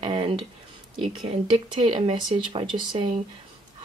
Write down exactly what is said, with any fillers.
and you can dictate a message by just saying